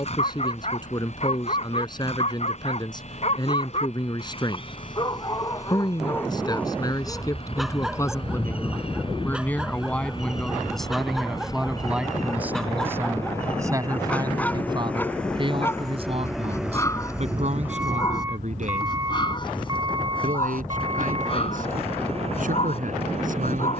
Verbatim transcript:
proceedings which would impose on their savage independence any improving restraint. Hurrying up the steps, Mary skipped into a pleasant living room, where near a wide window that was letting in a flood of light from the setting sun, sat her fine-looking father, pale after his long illness, but growing stronger every day. Middle-aged, kind-faced, shook her head, smiling